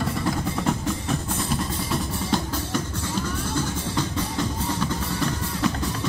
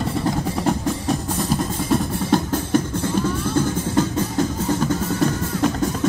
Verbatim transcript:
(no speech)